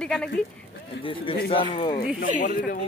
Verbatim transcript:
Kan lagi? Di